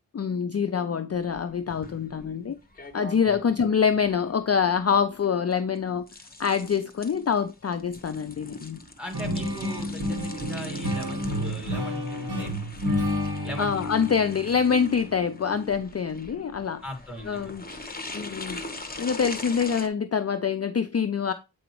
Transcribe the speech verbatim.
హ్మ్. జీరా వాటర్ అవి తాగుతుంటానండి. ఆ జీరా కొంచెం లెమన్ ఒక హాఫ్ లెమన్ యాడ్ చేసుకొని తాగు తాగేస్తానండి నేను. అంటే మీకు దగ్గర దగ్గరగా ఈ లెమన్ జూ లెమన్ అంటే ఆ! లెమన్ అంతే అండి. లెమన్ టీ టైప్ అంతే అంతే అండి. అలా. అర్థమైందండి. ఆహ్, హ్మ్. ఇంక తెలిసిందే గదండీ తర్వాత ఇంగ టిఫిను